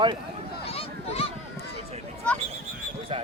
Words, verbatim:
Oi.